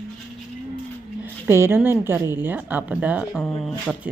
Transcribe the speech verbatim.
പേരൊന്നും എനിക്കറിയില്ല. അപ്പോൾ ഇതാ കുറച്ച്